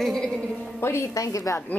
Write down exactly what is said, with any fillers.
What do you think about me?